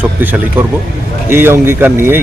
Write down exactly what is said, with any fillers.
শক্তিশালী করব এই অঙ্গীকার নিয়ে